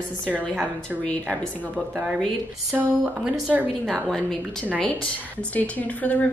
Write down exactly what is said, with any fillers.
necessarily having to read every single book that I read. So I'm gonna start reading that one maybe tonight, and stay tuned for the review.